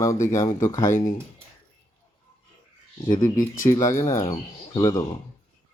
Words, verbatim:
নাও দেখি, আমি তো খাইনি। যদি বিচ্ছিরি লাগে না ফেলে দেবো।